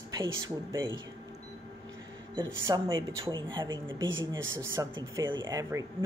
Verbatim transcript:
peace would be. That it's somewhere between having the busyness of something fairly average,